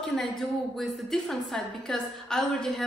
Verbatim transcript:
What can I do with the different side, because I already have